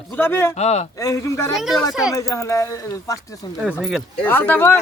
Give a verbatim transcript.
বুঝাবি হ্যাঁ এই হিজুম গারে একটা লাইতে মে জাহলে পাঁচটা সিঙ্গেল সিঙ্গেল আলতা